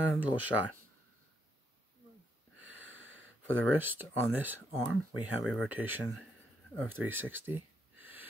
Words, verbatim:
a little shy. For the wrist on this arm, we have a rotation of three sixty.